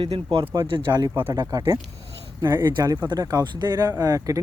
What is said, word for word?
দিন পর পর যে জালি পাতাটা কাটে, এই জালি পাতাটা কাউসিতে এরা কেটে